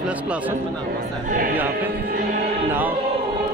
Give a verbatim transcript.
plus plaza यहाँ पे नाव